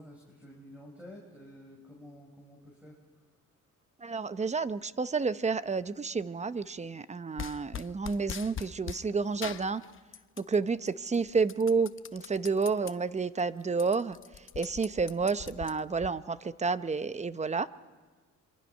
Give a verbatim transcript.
Est-ce que tu as une idée en tête? Euh, comment, comment on peut faire? Alors déjà, donc je pensais le faire euh, du coup chez moi, vu que j'ai un- une grande maison, puis j'ai aussi le grand jardin. Donc le but, c'est que s'il fait beau, on fait dehors et on met les tables dehors. Et s'il fait moche, ben voilà, on rentre les tables et, et voilà.